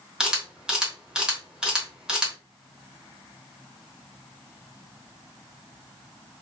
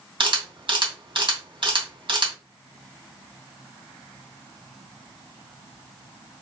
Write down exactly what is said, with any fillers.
(no speech)